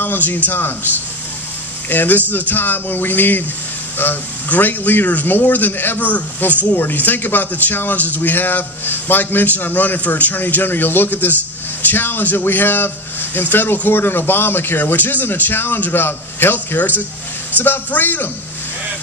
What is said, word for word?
challenging times. And this is a time when we need uh, great leaders more than ever before. And you think about the challenges we have. Mike mentioned I'm running for Attorney General. You look at this challenge that we have in federal court on Obamacare, which isn't a challenge about health care. It's, a, it's about freedom.